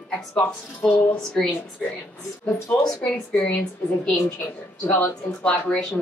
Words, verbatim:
Xbox full screen experience. The full screen experience is a game changer, developed in collaboration with